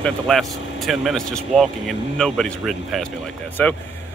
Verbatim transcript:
Spent the last ten minutes just walking and nobody's ridden past me like that. So